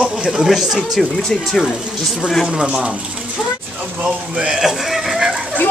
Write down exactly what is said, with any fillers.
Okay, let me just take two. Let me take two, just to bring home to my mom. I'm home, man.